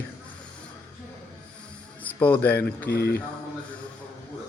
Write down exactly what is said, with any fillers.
spodenki.